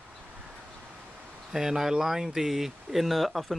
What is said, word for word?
And I line the inner oven